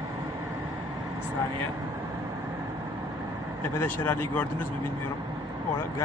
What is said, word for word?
Bir saniye. Tepede şelaleyi gördünüz mü bilmiyorum. Orada